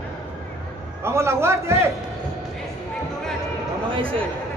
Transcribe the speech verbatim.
¡Vamos la guardia! ¡Vamos a ese!